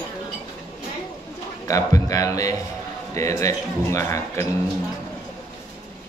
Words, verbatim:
Kaping kalih derek bungahaken